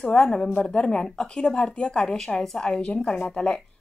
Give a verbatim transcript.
सोळा नोव्हेंबर दरम्यान अखिल भारतीय कार्यशाळेचं आयोजन करण्यात आलंय.